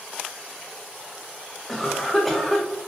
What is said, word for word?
(no speech)